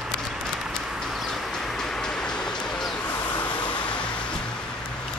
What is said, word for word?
(no speech)